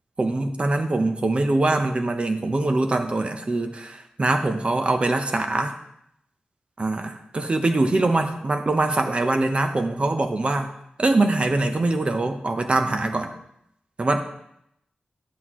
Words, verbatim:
ผมตอนนั้นผมผมไม่รู้ว่ามันเป็นมะเร็งผมเพิ่งมารู้ตอนโตเนี่ยคือน้าผมเขาเอาไปรักษาอ่าก็คือไปอยู่ที่โรงพยาบาลโรงพยาบาลสัตว์หลายวันเลยนะผมเขาก็บอกผมว่าเออมันหายไปไหนก็ไม่รู้เดี๋ยวออกไปตามหาก่อนแต่ว่า